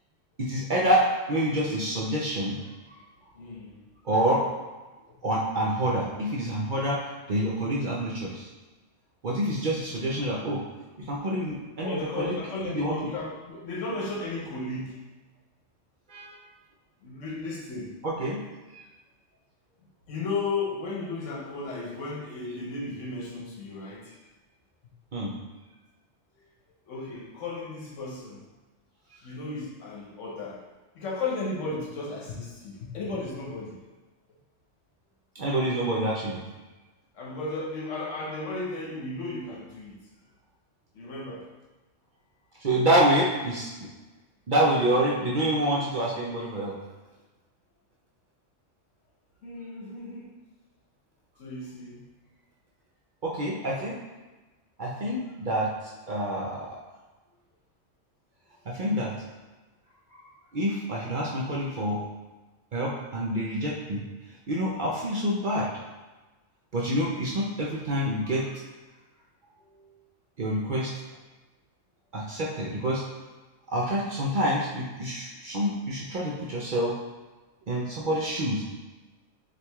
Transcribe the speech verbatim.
It is either maybe just a suggestion or on an order. If it is an order, then your colleagues have no choice. But if it's just a suggestion that, oh, you can call it any of your Or, colleague or if they they, want you to. can, they don't mention any colleague. Li- Listen, Okay. you know when you lose an order is when a, a name is being mentioned to you, right? Hmm. Okay, calling this person, you know is an order. You can call anybody to just assist you. Anybody is nobody. Anybody's nobody actually. And because they, and, and they already tell you, you know you can do it. You remember? So that way is that way they already they don't even want you to ask anybody for help. So you see, Okay, I think I think that uh, I think that if I should ask my colleague for help and they reject me, you know, I'll feel so bad. But you know, it's not every time you get your request accepted because I'll try to, sometimes you, you, sh- some, you should try to put yourself in somebody's shoes.